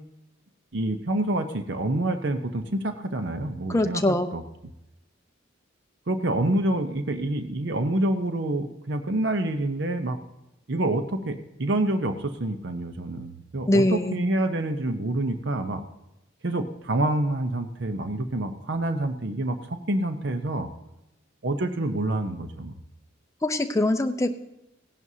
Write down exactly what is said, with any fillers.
이 평소같이 이렇게 업무할 때는 보통 침착하잖아요. 뭐 생각할 것도 그렇죠. 없고. 그렇게 업무적으로 그러니까 이게 이게 업무적으로 그냥 끝날 일인데 막 이걸 어떻게 이런 적이 없었으니깐요 저는. 그래서 어떻게 네. 해야 되는지를 모르니까 막 계속 당황한 상태 막 이렇게 막 화난 상태 이게 막 섞인 상태에서 어쩔 줄을 몰라 하는 거죠. 혹시 그런 상태